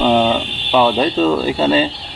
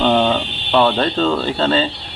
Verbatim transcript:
পাওয়া যায়। তো এখানে